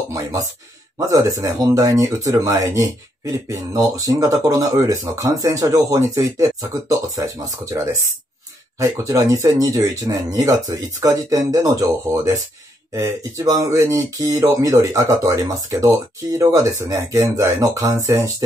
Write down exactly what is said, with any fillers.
と思います。まずはですね、本題に移る前に、フィリピンの新型コロナウイルスの感染者情報についてサクッとお伝えします。こちらです。はい、こちらにせんにじゅういちねんにがついつか時点での情報です。えー、一番上に黄色、緑、赤とありますけど、黄色がですね、現在の感染して